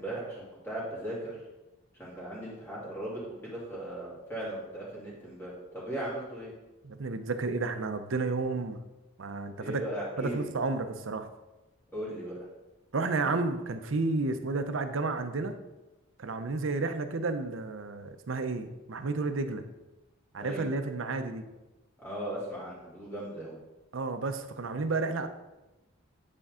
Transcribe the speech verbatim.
امبارح عشان كنت قاعد بذاكر عشان كان عندي امتحانات قربت وكده، ففعلا كنت قافل النت امبارح. طب ايه عملتوا ايه؟ يا ابني بتذاكر ايه ده؟ احنا قضينا يوم. ما انت ايه فاتك بقى احكي فاتك نص لي. عمرك الصراحه. قول لي بقى. رحنا يا عم، كان في اسمه إيه ده تبع الجامعه عندنا، كانوا عاملين زي رحله كده ل- اسمها ايه، محميه وادي دجله. عارفها اللي هي ايوه. في المعادي دي. اه اسمع عنها، بيقولوا جامدة اوي. اه بس فكانوا عاملين بقى رحله